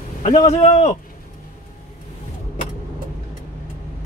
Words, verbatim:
안녕하세요.